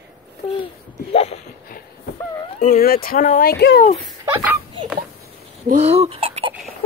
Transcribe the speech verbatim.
In the tunnel I go. Whoa.